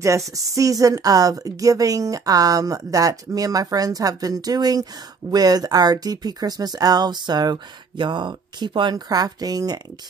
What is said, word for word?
this season of giving um, that me and my friends have been doing with our D P Christmas elves. So y'all keep on crafting,